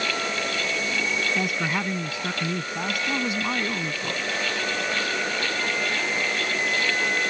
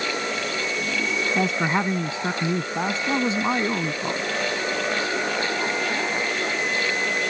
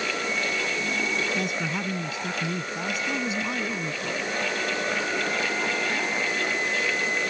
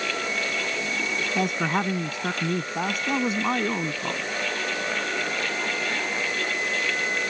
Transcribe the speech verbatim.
As for having struck me fast, that was my own fault.